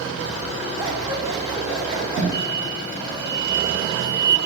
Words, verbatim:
(no speech)